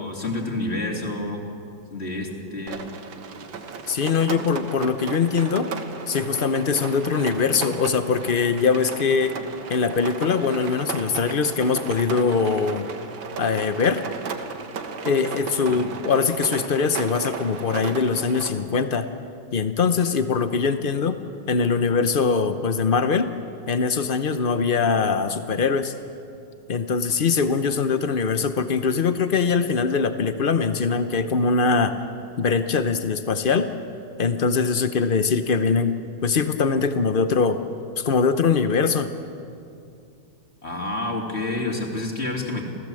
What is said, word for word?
o son de otro universo, de este. Sí, no, yo por, por lo que yo entiendo, sí, justamente son de otro universo. O sea, porque ya ves que en la película, bueno, al menos en los trailers que hemos podido eh, ver, eh, eh, su, ahora sí que su historia se basa como por ahí de los años cincuenta. Y entonces, y por lo que yo entiendo, en el universo pues de Marvel, en esos años no había superhéroes. Entonces sí, según yo son de otro universo, porque inclusive creo que ahí al final de la película mencionan que hay como una brecha desde el espacial. Entonces eso quiere decir que vienen, pues sí, justamente como de otro, pues como de otro universo. Ah, ok, o sea, pues es que ya ves que me